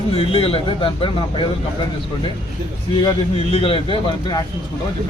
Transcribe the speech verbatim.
Illegal అయితే దానిపైన మన ప్రజలు కంప్లైంట్ చేసుకోండి. సీ గారు చేసిన ఇల్లీగల్ అయితే దానిపైన యాక్షన్ తీసుకుంటామని చెప్పి